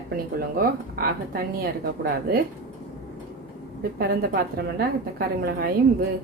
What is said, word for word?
பண்ணிக்கொள்ளுங்க. ஆக தண்ணியாக இருக்கக்கூடாது. இப்படி பிறந்த பாத்திரம் வேண்டாம். கறி மிளகாயும்